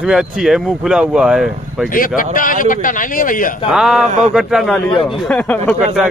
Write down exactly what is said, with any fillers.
इसमें अच्छी है, मुंह खुला हुआ है पैकेट का। कट्टा जो कट्टा ना लिया भैया। हाँ वो कट्टा ना लिया वो कट्टा